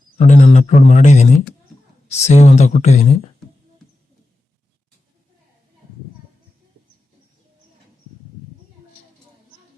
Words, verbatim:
ನೋಡಿ ನಾನು ಅಪ್ಲೋಡ್ ಮಾಡಿದ್ದೀನಿ, ಸೇವ್ ಅಂತ ಕೊಟ್ಟಿದ್ದೀನಿ.